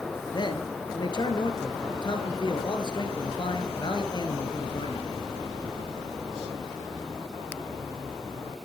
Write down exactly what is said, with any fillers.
Then, when they turned northward, Tom could feel all the strength of the fine, valiant animal he was looking for.